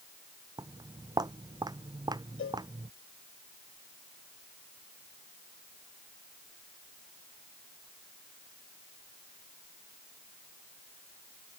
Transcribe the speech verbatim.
(no speech)